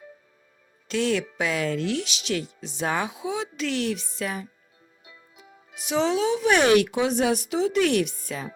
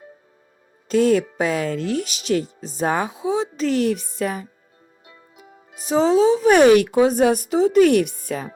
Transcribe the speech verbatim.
Тепер іщий заходився. Соловейко застудився.